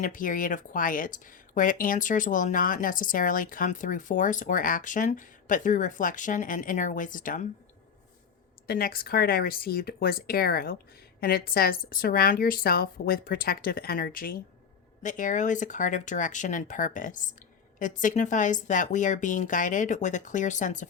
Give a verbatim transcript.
a period of quiet, where answers will not necessarily come through force or action, but through reflection and inner wisdom. The next card I received was Arrow, and it says, surround yourself with protective energy. The arrow is a card of direction and purpose. It signifies that we are being guided with a clear sense of